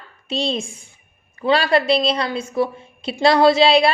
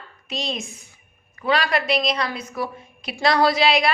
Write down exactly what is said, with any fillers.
तीस। गुणा कर देंगे हम इसको, कितना हो जाएगा